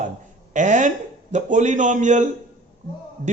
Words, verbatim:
and the polynomial